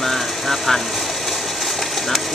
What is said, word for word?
มา ห้าพัน นะ